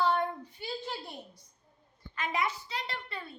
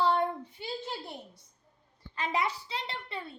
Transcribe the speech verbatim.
for future games and accident of the week.